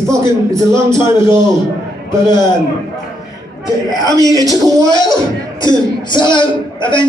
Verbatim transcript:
Fucking, it's a long time ago, but um, I mean, it took a while to sell out Avengers.